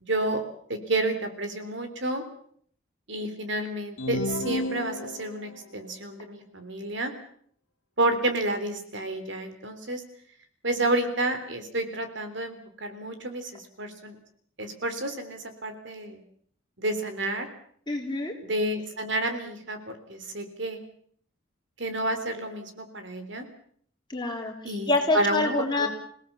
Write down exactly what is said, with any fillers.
yo te quiero y te aprecio mucho y finalmente siempre vas a ser una extensión de mi familia porque me la diste a ella. Entonces, pues ahorita estoy tratando de enfocar mucho mis esfuerzos esfuerzos en esa parte de sanar, Ujú. de sanar a mi hija, porque sé que que no va a ser lo mismo para ella Claro, ¿y y has para hecho una alguna futura